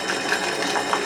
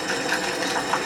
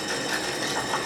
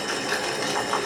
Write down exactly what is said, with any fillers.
(no speech)